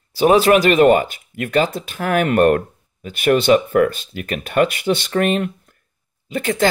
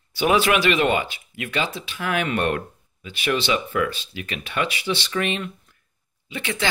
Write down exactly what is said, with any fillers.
So let's run through the watch. You've got the time mode that shows up first. You can touch the screen. Look at that.